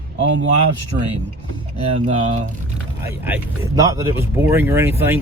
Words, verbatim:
on live stream. And uh, I, I, not that it was boring or anything,